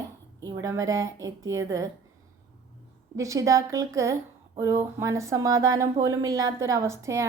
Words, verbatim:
ഇവിടം വരെ എത്തിയത് രക്ഷിതാക്കൾക്ക് ഒരു മനസ്സമാധാനം പോലും ഇല്ലാത്തൊരവസ്ഥയാണ്